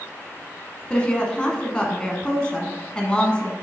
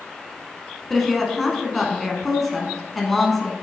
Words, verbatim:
But if you have half your gut hair pulsa and long silk